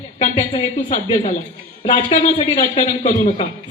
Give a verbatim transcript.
कारण त्याचा हेतू साध्य झाला. राजकारणासाठी राजकारण करू नका.